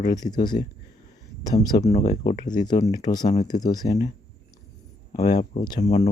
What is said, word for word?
order দিতে છે થમ્સ અપનો કંઈક ઓર્ડર દીધો ને ઢોસાનો દીધો છે ને હવે આપણું જમવાનું